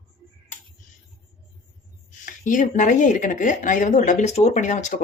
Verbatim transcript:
இது நிறைய இருக்கு எனக்கு. நான் இதை வந்து ஒரு டப்பில் ஸ்டோர் பண்ணி தான் வச்சுக்க